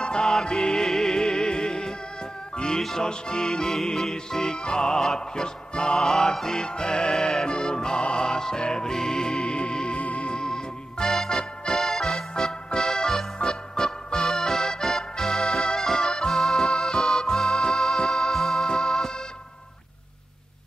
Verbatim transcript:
θα μπει. Ίσως κινήσει κάποιος να έρθει, Θεέ μου, να σε βρει.